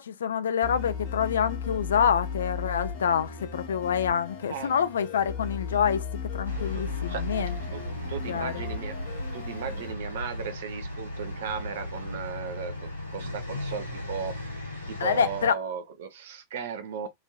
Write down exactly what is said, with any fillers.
ci sono delle robe che trovi anche usate in realtà, se proprio vuoi anche, eh. se no lo puoi fare con il joystick tranquillissimamente. Cioè, tu, tu, ti immagini mia, tu ti immagini mia madre se gli spunto in camera con, uh, con, con sta console tipo, tipo Vabbè, però... schermo.